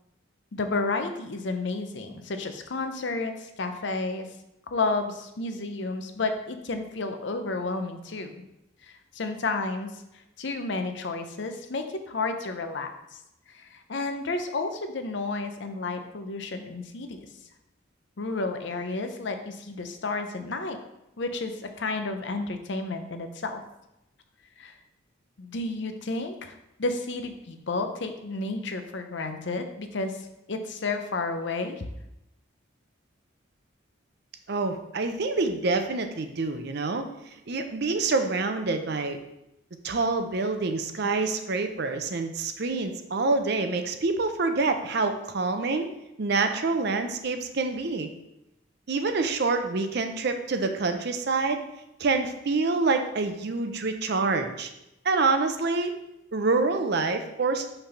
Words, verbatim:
The variety is amazing, such as concerts, cafes, clubs, museums, but it can feel overwhelming too. Sometimes, too many choices make it hard to relax. And there's also the noise and light pollution in cities. Rural areas let you see the stars at night, which is a kind of entertainment in itself. Do you think the city people take nature for granted because it's so far away? Oh, I think they definitely do, you know? You, being surrounded by the tall buildings, skyscrapers, and screens all day makes people forget how calming natural landscapes can be. Even a short weekend trip to the countryside can feel like a huge recharge. And honestly, rural life forces